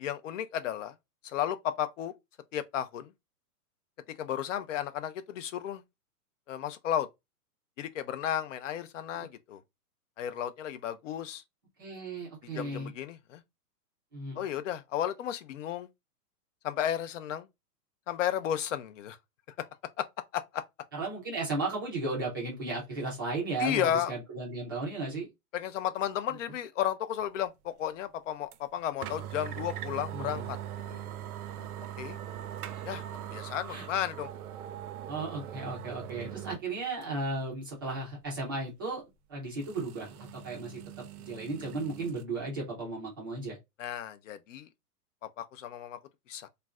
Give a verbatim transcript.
Yang unik adalah, selalu papaku setiap tahun, ketika baru sampai anak-anaknya tuh disuruh, eee, masuk ke laut. Jadi kayak berenang, main air sana gitu. Air lautnya lagi bagus, Oke di oke. jam-jam begini, "Hah? Oh Mhm. ya udah." Awalnya tuh masih bingung, sampai akhirnya seneng, sampai akhirnya bosen gitu. Karena mungkin SMA kamu juga udah pengen punya aktivitas lain ya, Iya. menghabiskan pergantian tahun, iya nggak sih? Pengen sama teman-teman, Mhm. jadi orang tuaku selalu bilang, "Pokoknya papa mau papa nggak mau tahu jam dua pulang berangkat." Oke. Yah kebiasaan mau gimana dong. Oh, oke oke oke. Terus akhirnya, mmm, setelah SMA itu, tradisi itu berubah? Atau kayak masih tetap dijalanin cuman mungkin berdua aja, papa mama kamu aja? Nah, jadi papaku sama mamaku tuh pisah.